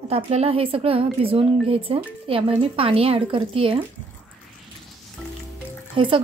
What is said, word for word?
आता आपल्याला हे सगळं भिजवून घ्यायचं. यामध्ये मी पाणी ॲड करते आहे. हे सगळं